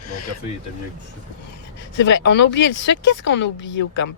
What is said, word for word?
Mon café était mieux que du sucre. C'est vrai, on a oublié le sucre. Qu'est-ce qu'on a oublié au camping?